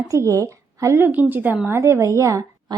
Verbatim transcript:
ಅತಿಗೆ ಹಲ್ಲು ಗಿಂಚಿದ ಮಾದೇವಯ್ಯ